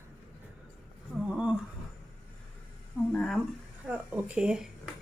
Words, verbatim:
อ๋อห้องน้ำก็โอเค